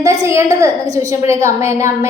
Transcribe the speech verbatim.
എന്താ ചെയ്യേണ്ടത് എന്നൊക്കെ ചോദിച്ചപ്പോഴേക്കും അമ്മ എന്നെ അമ്മ